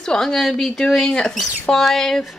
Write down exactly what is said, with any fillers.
That's what I'm going to be doing. That's a five